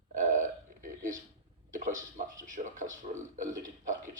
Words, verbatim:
uh, is the closest match to Sherlock has for a, a lidded package